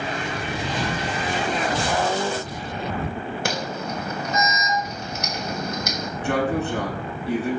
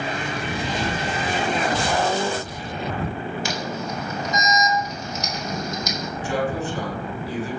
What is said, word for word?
Java John, you do